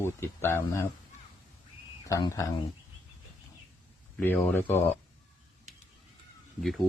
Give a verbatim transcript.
ผู้ติดตามนะครับทางทางเรียวแล้วก็ YouTube